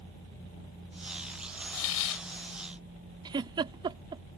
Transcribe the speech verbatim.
(no speech)